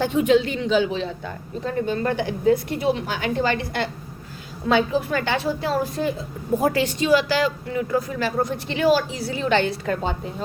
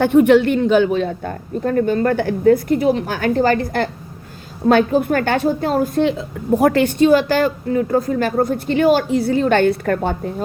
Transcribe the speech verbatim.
ताकि वो जल्दी इनगल्व हो जाता है। यू कैन रिमेंबर दिस कि जो एंटीबायोटिक्स माइक्रोब्स में अटैच होते हैं और उससे बहुत टेस्टी हो जाता है न्यूट्रोफिल मैक्रोफेज के लिए और ईजिली वो डाइजेस्ट कर पाते हैं।